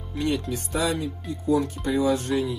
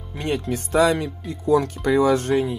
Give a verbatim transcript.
менять местами иконки приложений